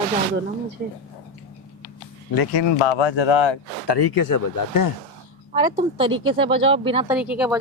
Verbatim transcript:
बजा दो ना मुझे। लेकिन बाबा जरा तरीके से बजाते हैं। अरे तुम तरीके से बजाओ, बिना तरीके के बजाओ।